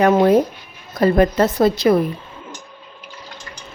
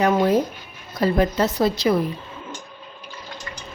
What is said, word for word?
त्यामुळे खलबत्ता स्वच्छ होईल.